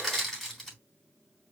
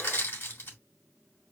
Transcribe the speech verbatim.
(no speech)